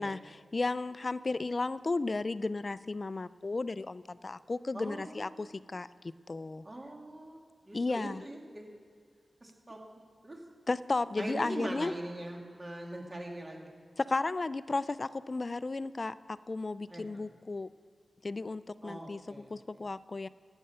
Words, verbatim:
Nah, yang hampir hilang tuh dari generasi mamaku, dari om tante aku ke generasi Oh. aku sih, Kak, gitu. Oh, justru itu Iya. ya yang ke-stop. Terus Ke-stop, jadi akhirnya gimana akhirnya ininya men mencarinya lagi? sekarang lagi proses aku pembaharuin, Kak, aku mau bikin Memang. buku. Jadi untuk nanti Oke. sepupu-sepupu aku yang